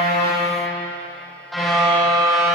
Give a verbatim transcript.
(no speech)